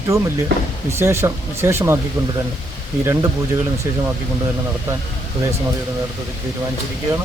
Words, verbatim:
ഏറ്റവും വലിയ വിശേഷം വിശേഷമാക്കിക്കൊണ്ട് തന്നെ ഈ രണ്ട് പൂജകളും വിശേഷമാക്കിക്കൊണ്ട് തന്നെ നടത്താൻ പ്രദേശസമിതിയുടെ നേതൃത്വത്തിൽ തീരുമാനിച്ചിരിക്കുകയാണ്.